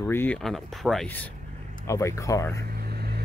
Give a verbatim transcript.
Agree on a price of a car.